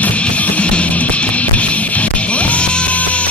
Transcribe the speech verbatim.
(no speech)